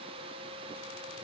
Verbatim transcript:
(no speech)